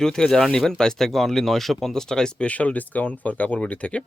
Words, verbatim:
Video থেকে যারা নেবেন প্রাইস থাকবে অনলি নয়শো পঞ্চাশ টাকা স্পেশাল ডিসকাউন্ট ফর কাপড় বিডি থেকে।